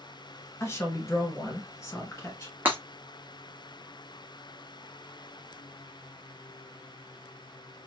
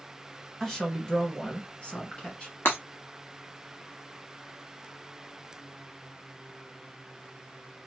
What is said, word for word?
I shall draw one, sobbed Ketch.